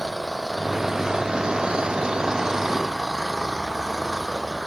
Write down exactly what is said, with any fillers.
(no speech)